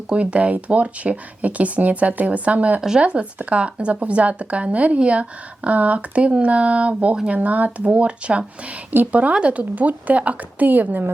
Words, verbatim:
ідеї, творчі якісь ініціативи. Саме жезли – це така заповзята енергія, активна, вогняна, творча. І порада тут: будьте активними.